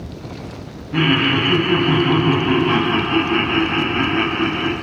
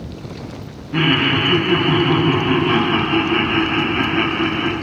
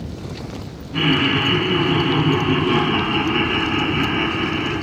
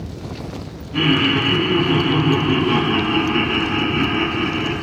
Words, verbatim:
(no speech)